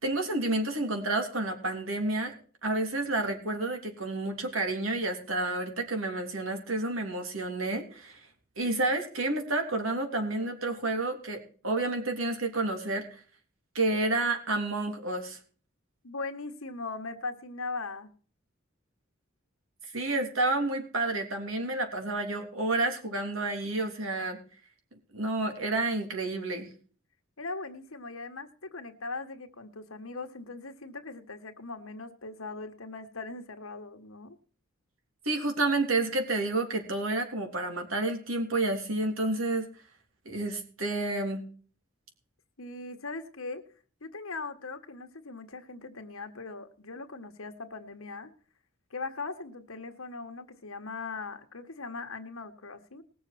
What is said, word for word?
Tengo sentimientos encontrados con la pandemia. A veces la recuerdo de que con mucho cariño y hasta ahorita que me mencionaste eso me emocioné. Y ¿sabes qué? Me estaba acordando también de otro juego que obviamente tienes que conocer, que era Among Us. Buenísimo, me fascinaba. Sí, estaba muy padre. También me la pasaba yo horas jugando ahí, o sea, no, era increíble. Era buenísimo y además te conectabas de que con tus amigos, entonces siento que se te hacía como menos pesado el tema de estar encerrados, ¿no? Sí, justamente es que te digo que todo era como para matar el tiempo y así, entonces, este, Y ¿sabes qué? Yo tenía otro que no sé si mucha gente tenía, pero yo lo conocí hasta pandemia, que bajabas en tu teléfono uno que se llama, creo que se llama Animal Crossing.